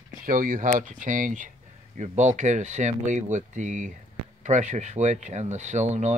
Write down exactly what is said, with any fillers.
show you how to change your bulkhead assembly with the pressure switch and the solenoid.